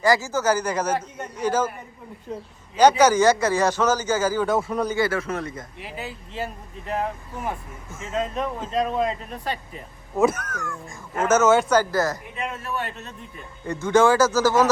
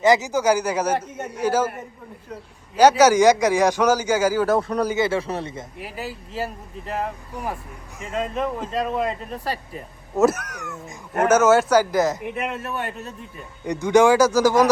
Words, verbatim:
একই তো গাড়ি দেখা যায়, এটাও এক গাড়ি এক গাড়ি হ্যাঁ সোনালিকা গাড়ি, ওটাও সোনালিকা এটাও সোনালিকা। এটাই জ্ঞান বুদ্ধিটা কম আছে, সেটা হলো ওইটার ওয়েট হলো চারটা, ওটার ওয়েট চারটা, এটার হলো ওয়েট হলো দুইটা, এই দুটা ওয়েটের জন্য